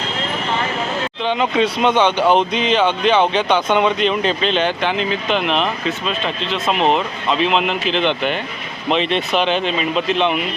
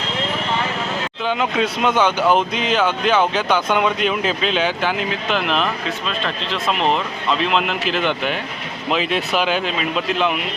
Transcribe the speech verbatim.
मित्रांनो, क्रिसमस अवधी अगदी अवघ्या तासांवरती येऊन ठेपलेले आहे. त्यानिमित्तानं क्रिसमस स्टॅच्यूच्या समोर अभिवादन केले जात आहे. मग इथे सर आहे, ते मेणबत्ती लावून